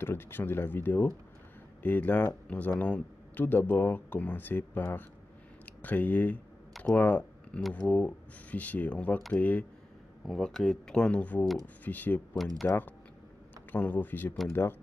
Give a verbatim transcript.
introduction de la vidéo. Et là, nous allons tout d'abord commencer par créer trois nouveaux fichiers. On va créer, on va créer trois nouveaux fichiers .dart, trois nouveaux fichiers .dart.